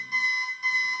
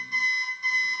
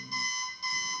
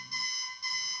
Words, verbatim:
(no speech)